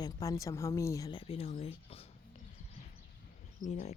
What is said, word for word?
แบ่งปันสำเฮามีหั่นแหละพี่น้องเอ้ยมีน้อย